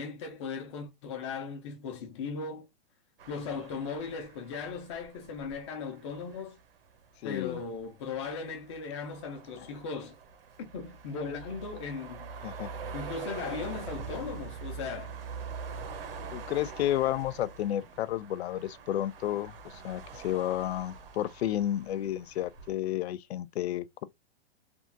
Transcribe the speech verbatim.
poder controlar un dispositivo. Los automóviles, pues ya los hay que se manejan autónomos, sí. Pero probablemente veamos a nuestros hijos volando en Ajá. incluso en aviones autónomos, o sea. ¿Tú crees que vamos a tener carros voladores pronto? O sea, que se va por fin a evidenciar que hay gente